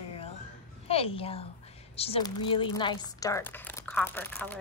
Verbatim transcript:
Girl. Hello. She's a really nice dark copper color.